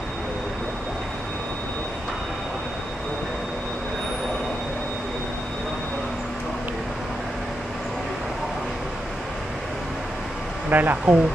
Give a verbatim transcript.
Đây là khu